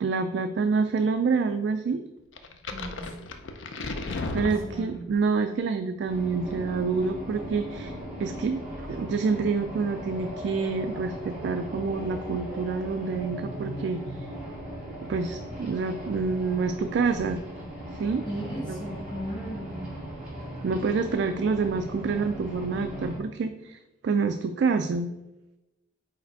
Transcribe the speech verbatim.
La plata no hace el hombre, algo así. Pero es que, no, es que la gente también se da duro porque es que yo siempre digo que uno tiene que respetar como la cultura de donde venga porque pues o sea, mm, no es tu casa, ¿sí? No, Eso, claro. no puedes esperar que los demás comprendan tu forma de actuar porque pues no es tu casa.